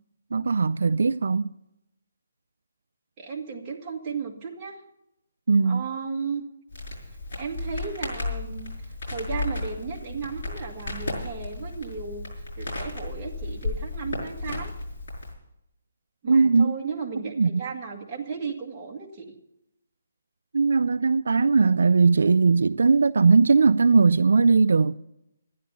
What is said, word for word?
Nó có hợp thời tiết không? Để em tìm kiếm thông tin một chút nhé. Ừ. Um, em thấy là thời gian mà đẹp nhất để ngắm là vào mùa hè với nhiều lễ hội á chị, từ tháng năm tới tháng tám. Ừ. Mà thôi nếu mà mình định thời gian nào thì em thấy đi cũng ổn đó chị. Tháng năm tới tháng tám hả? Tại vì chị thì chị tính tới tầm tháng chín hoặc tháng mười chị mới đi được.